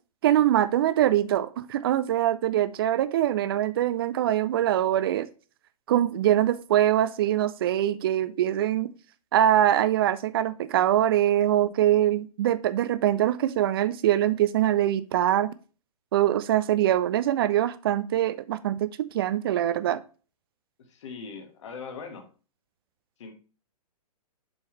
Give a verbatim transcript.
Que nos mate un meteorito. O sea, sería chévere que genuinamente vengan caballos voladores con, llenos de fuego así, no sé, y que empiecen a, a llevarse a los pecadores, o que de, de repente los que se van al cielo empiecen a levitar. O, o sea, sería un escenario bastante, bastante choqueante, la verdad. Sí, además, bueno, sí,